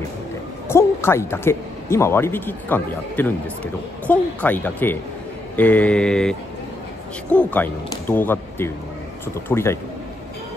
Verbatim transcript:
今回だけ、今割引期間でやってるんですけど、今回だけ、えー、非公開の動画っていうのを、ね、ちょっと撮りたいと